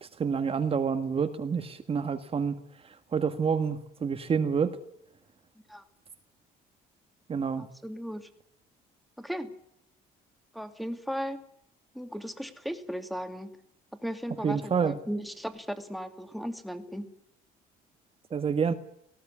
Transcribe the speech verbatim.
extrem lange andauern wird und nicht innerhalb von heute auf morgen so geschehen wird. Ja. Genau. Absolut. Okay. War auf jeden Fall ein gutes Gespräch, würde ich sagen. Hat mir auf jeden Fall weitergeholfen. Ich glaube, ich werde es mal versuchen anzuwenden. Sehr, sehr gern.